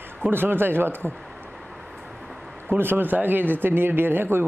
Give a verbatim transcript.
कौन समझता है इस बात को? कौन समझता है कि जितने नियर डियर है कोई